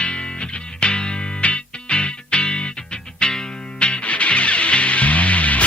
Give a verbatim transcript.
(no speech)